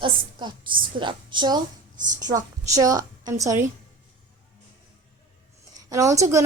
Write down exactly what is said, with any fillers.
a structure structure I'm sorry and also gonna